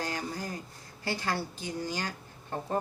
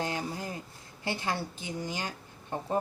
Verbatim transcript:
แรมให้ให้ทันกินเนี้ยเขาก็